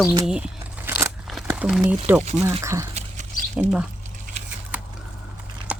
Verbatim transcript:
ตรงนี้ตรงนี้ดกมากค่ะเห็นบ่